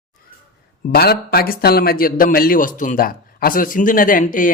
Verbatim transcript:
భారత్ పాకిస్తాన్ల మధ్య యుద్ధం మళ్లీ వస్తుందా? అసలు సింధు నది అంటే